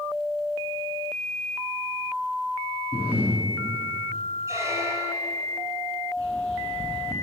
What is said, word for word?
(no speech)